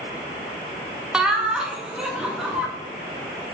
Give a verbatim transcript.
(no speech)